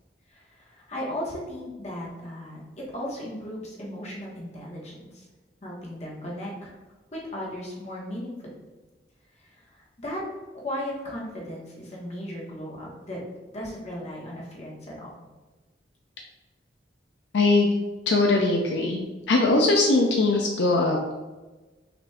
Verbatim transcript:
I also think that uh, it also improves emotional intelligence, helping them connect with others more meaningfully. That quiet confidence is a major glow up that doesn't rely on appearance at all. I totally agree. I've also seen teens glow up